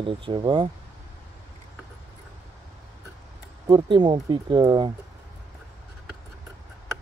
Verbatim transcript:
de ceva. Scurtim un pic